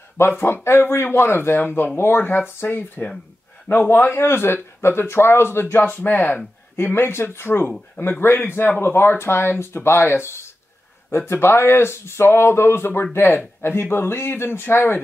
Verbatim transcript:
But from every one of them the Lord hath saved him. Now why is it that the trials of the just man, he makes it through? And the great example of our times, Tobias, that Tobias saw those that were dead, and he believed in charity.